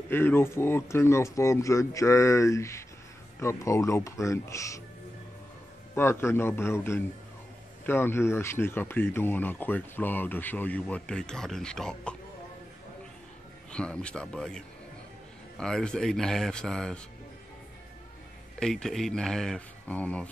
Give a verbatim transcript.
Beautiful King of Foams and J's, the Polo Prince. Back in the building. Down here at Sneaker P doing a quick vlog to show you what they got in stock. Let me stop bugging. Alright, it's the eight and a half size. Eight to eight and a half. I don't know if